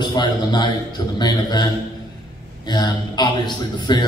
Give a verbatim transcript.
Fight of the night to the main event, and obviously the fans